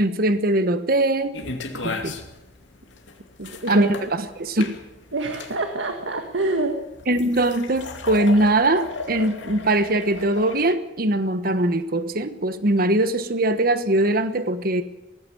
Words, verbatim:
enfrente del hotel. Into class. A mí no me pasa eso. Entonces, pues nada, en, parecía que todo bien y nos montamos en el coche. Pues mi marido se subía atrás y yo delante porque